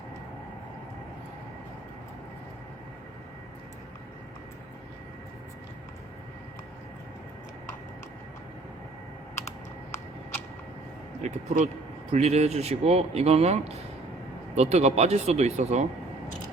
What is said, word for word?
이렇게 풀어 분리를 해주시고, 이거는 너트가 빠질 수도 있어서